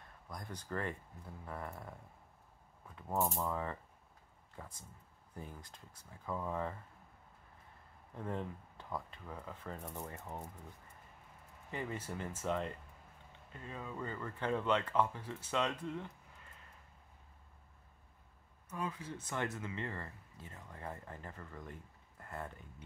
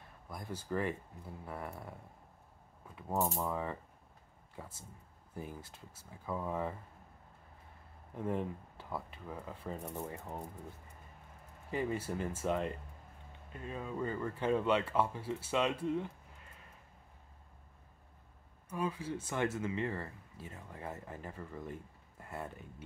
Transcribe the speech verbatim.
life is great. And then uh, went to Walmart, got some things to fix my car, and then talked to a, a friend on the way home who gave me some insight. You know, we're we're kind of like opposite sides of the opposite sides of the mirror. You know, like I, I never really had a